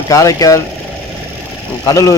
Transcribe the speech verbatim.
Karaikal, Cuddalore